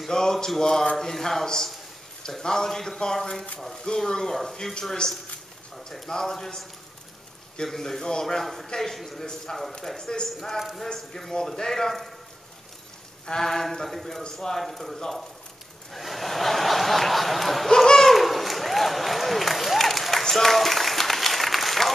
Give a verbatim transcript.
Go to our in-house technology department, our guru, our futurist, our technologist, give them the, all the ramifications, and this is how it affects this and that and this, and give them all the data. And I think we have a slide with the result. Woohoo! So,